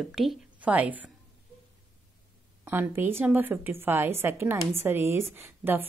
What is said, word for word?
fifty-five. On page number fifty-five, second answer is the